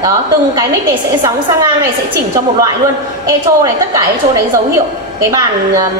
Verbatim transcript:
Đó, từng cái mic này sẽ gióng sang ngang này sẽ chỉnh cho một loại luôn. Echo này, tất cả echo đấy dấu hiệu cái bàn